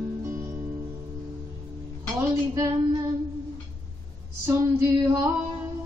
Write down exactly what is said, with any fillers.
Håll i vännen som du har